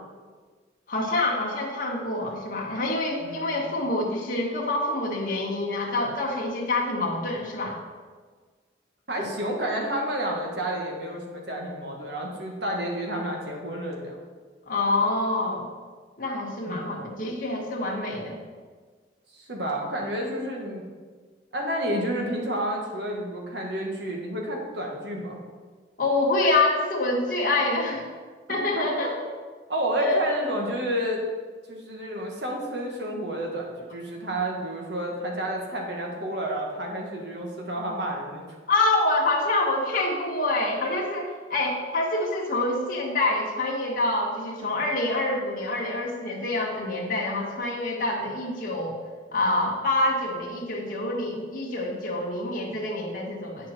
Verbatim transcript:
好像好像看过，是吧？然后因为因为父母就是各方父母的原因，然后造造成一些家庭矛盾，是吧？还行，我感觉他们两个家里也没有什么家庭矛盾，然后就大结局他们俩结婚了这样。哦，那还是蛮好的，结局还是完美的。是吧？我感觉就是你，啊，那你就是平常除了你不看这些剧，你会看短剧吗？哦，我会呀，这是我的最爱的。哦，我会看那种就是就是那种乡村生活的短剧，就是他比如说他家的菜被人家偷了，然后他开始就用四川话骂人那种。哦，我好像我看过，哎，好像是，哎，它是不是从现代穿越到，就是从二零二五年、二零二四年这样的年代，然后穿越到的一九啊八九零、一九九零、一九九零年这个年代这种的